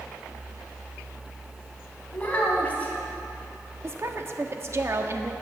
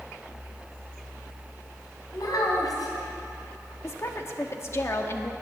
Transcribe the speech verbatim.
Mouse! His preference for Fitzgerald and